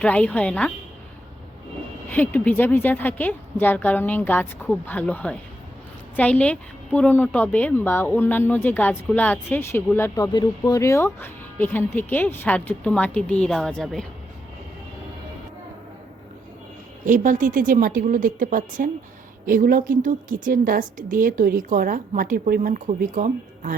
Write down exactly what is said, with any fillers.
Dry হয় না, একটু ভিজা ভিজা থাকে, যার কারণে গাছ খুব ভালো হয়। চাইলে পুরনো টবে বা অন্যান্য যে গাছগুলো আছে সেগুলা টবের উপরেও এখান থেকে সারযুক্ত মাটি দিয়ে দেওয়া যাবে। এই বালতিতে যে মাটিগুলো দেখতে পাচ্ছেন এগুলো কিন্তু কিচেন ডাস্ট দিয়ে তৈরি করা, মাটির পরিমাণ খুবই কম। আর